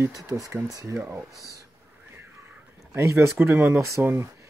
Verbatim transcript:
Sieht das Ganze hier aus. Eigentlich wäre es gut, wenn man noch so ein